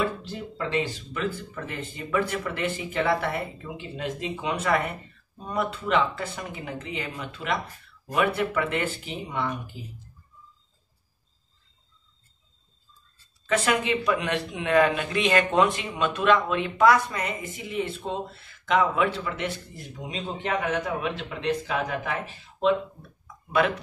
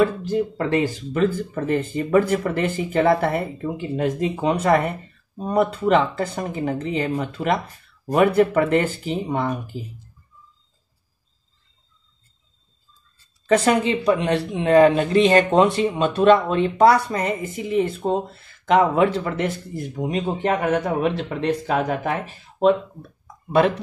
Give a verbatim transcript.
ब्रज प्रदेश, ब्रज प्रदेश, ये ब्रज प्रदेश ही कहलाता है क्योंकि नज़दीक कौन सा है, मथुरा, कृष्ण की नगरी है मथुरा, ब्रज प्रदेश की मांग की। कृष्ण की नगरी है कौन सी, मथुरा, और ये पास में है इसीलिए इसको का ब्रज प्रदेश, इस भूमि को क्या कहा जाता है, ब्रज प्रदेश कहा जाता है। और भरत